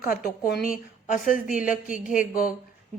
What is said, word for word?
खातो, कोणी असंच दिलं की घे ग